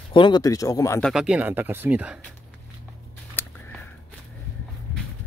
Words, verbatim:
그런 것들이 조금 안타깝기는 안타깝습니다.